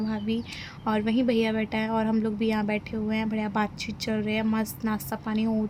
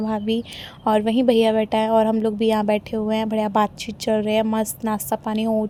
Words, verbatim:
भाभी और वहीं भैया बैठा है और हम लोग भी यहाँ बैठे हुए हैं। बढ़िया बातचीत चल रही है, मस्त नाश्ता पानी हो